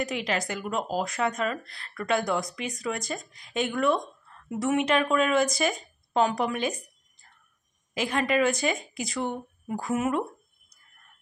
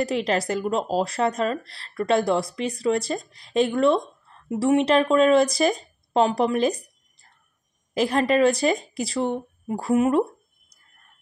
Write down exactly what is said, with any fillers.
তো এই টার্সেলগুলো অসাধারণ, টোটাল দশ পিস রয়েছে। এইগুলো দু মিটার করে রয়েছে পমপম লেস। এখানটা রয়েছে কিছু ঘুঙরু,